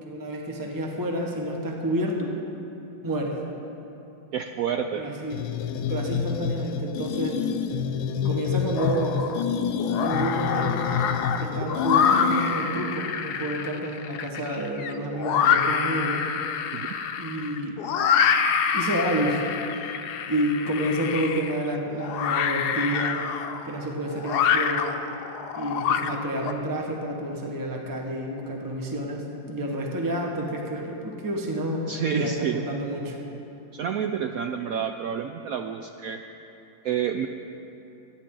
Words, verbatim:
Una vez que salís afuera, si no estás cubierto, mueres. Qué fuerte. Así, pero así instantáneamente. Entonces, comienza con los dos. En casa de los amigos y, y se va a la luz. Y comienza todo el tema de la actividad, que no se puede hacer nada. Y empiezas a crear un traje para poder salir a la calle y buscar provisiones. Y el resto ya tendrías que ver porque o si no, sí, sí. Mucho. Suena muy interesante, en verdad. Probablemente la busque. Eh,